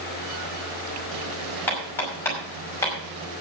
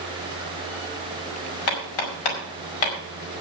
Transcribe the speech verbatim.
(no speech)